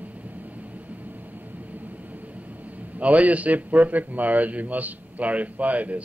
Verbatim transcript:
Now when you say perfect marriage, we must clarify this.